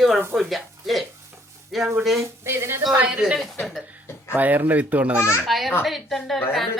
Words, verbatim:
കുഴപ്പമില്ല അല്ലേ പയറിന്റെ വിത്തുണ്ട് പയറിന്റെ വിത്ത് കൊണ്ട് പയറിന്റെ വിത്തുണ്ട്